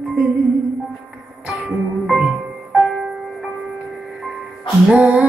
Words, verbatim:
初恋。